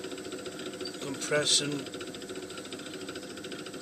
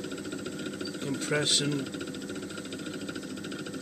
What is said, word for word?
compression